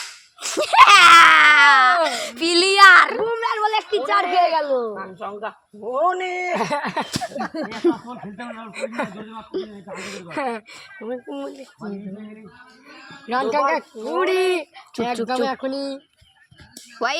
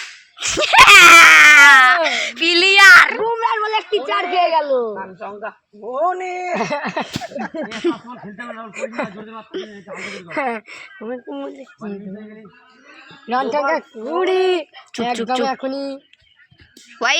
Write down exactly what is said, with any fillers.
player রুমের বলে teacher হয়ে গেল নাম সংখ্যা ওনে এখন খেলতে না পরিমাণ জোরে মাত্র তুমি তুমি নাম সংখ্যা কুড়ি চুপ চুপ চুপ এখনি